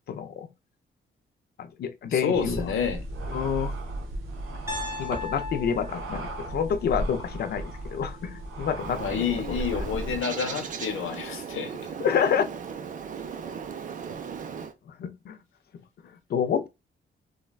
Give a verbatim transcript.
その、あのいや練そうです習は。ね。うん、今となってみればなんですけど、その時はどうか知らないですけど、今となっまあ、てみればいい、いいそうです思い出なんだなっていうのはありますね。ね。どう思